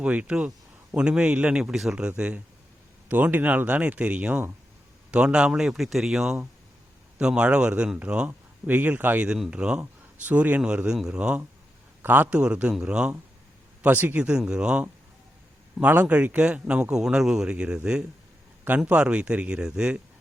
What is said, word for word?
போயிட்டு ஒன்றுமே இல்லைன்னு எப்படி சொல்கிறது? தோண்டினால் தானே தெரியும். தோண்டாமலே எப்படி தெரியும்? இதோ மழை வருதுன்றோம், வெயில் காயுதுன்றோம், சூரியன் வருதுங்கிறோம், காற்று வருதுங்கிறோம், பசிக்குதுங்கிறோம், மலம் கழிக்க நமக்கு உணர்வு வருகிறது, கண் பார்வை தெரிகிறது,